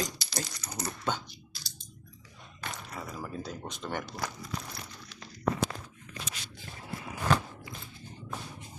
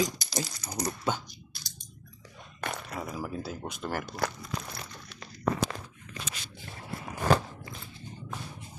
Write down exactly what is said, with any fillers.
Ay, nahulog pa. Para na maghintay yung customer ko.